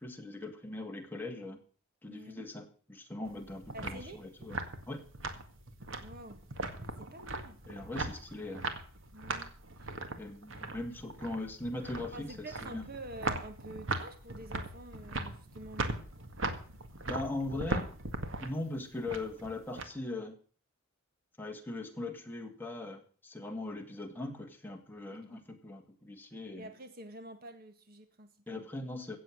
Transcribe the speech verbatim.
plus c'est les écoles primaires ou les collèges, euh, de diffuser ça, justement, en mode un peu prévention et tout. Ouais. Ouais. Wow. C'est pas mal. Et en vrai, c'est stylé. Euh. Mm. Et même sur le plan euh, cinématographique, enfin, c'est peut-être un peu, euh, un peu trash pour des enfants, euh, justement. Bah, en vrai, non, parce que le, enfin, la partie. Euh, Enfin, est-ce, que, est-ce qu'on l'a tué ou pas, euh, c'est vraiment euh, l'épisode un quoi, qui fait un peu, euh, un peu, un peu policier. Et... et après, c'est vraiment pas le sujet principal. Et après, non, c'est